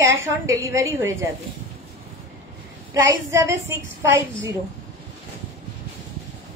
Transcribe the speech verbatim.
Cash on delivery হয়ে যাবে। Price যাবে সিক্স ফাইভ জিরো।